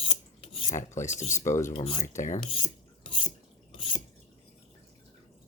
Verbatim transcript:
Had a place to dispose of them right there.